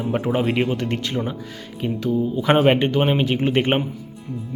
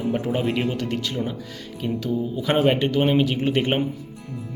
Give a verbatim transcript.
But ওরা video করতে দিচ্ছিল না। কিন্তু ওখানেও ব্যাটারির দোকানে আমি যেগুলো দেখলাম